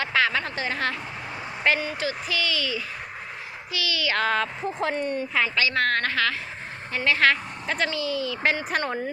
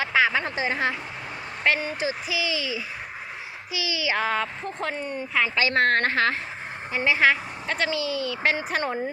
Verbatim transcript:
วัดป่าบ้านคำเตยนะคะเป็นจุดที่ที่ผู้คนผ่านไปมานะคะเห็นไหมคะก็จะมีเป็นถนน